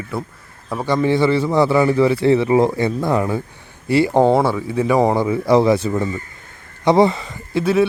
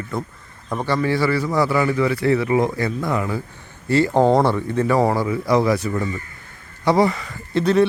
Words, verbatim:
കിട്ടും. അപ്പോൾ company service മാത്രമാണ് ഇതുവരെ ചെയ്തിട്ടുള്ളൂ എന്നാണ് ഈ ഓണർ ഇതിൻ്റെ ഓണർ അവകാശപ്പെടുന്നത്. അപ്പോൾ ഇതിൽ